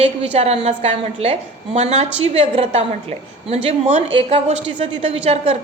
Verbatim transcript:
एक विचारांनाच काय म्हटलंय, मनाची व्यग्रता म्हटलंय. म्हणजे मन एका गोष्टीचा तिथं विचार करत